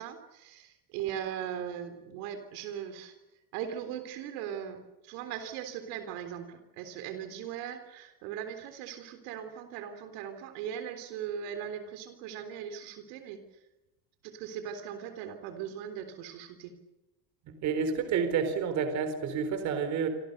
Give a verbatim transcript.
Et euh, ouais, je, avec le recul, euh, souvent ma fille, elle se plaint, par exemple. Elle se, elle me dit, ouais, euh, la maîtresse, elle chouchoute tel enfant, tel enfant, tel enfant. Et elle, elle se, elle a l'impression que jamais elle est chouchoutée, mais peut-être que c'est parce qu'en fait, elle n'a pas besoin d'être chouchoutée. Et est-ce que tu as eu ta fille dans ta classe? Parce que des fois, ça arrivait.